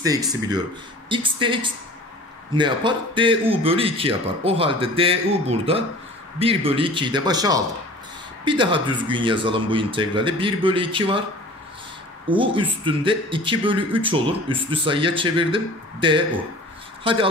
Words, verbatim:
de x'i biliyorum. X dx ne yapar? Du bölü iki yapar. O halde du burada bir bölü ikiyi de başa aldım. Bir daha düzgün yazalım bu integrali. bir bölü iki var. U üstünde iki bölü üç olur. Üslü sayıya çevirdim. Du. Hadi